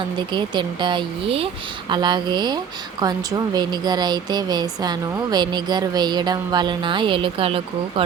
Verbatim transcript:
అందుకే తింటాయి. అలాగే కొంచెం వెనిగర్ అయితే వేసాను. వెనిగర్ వేయడం వలన ఎలుకలకు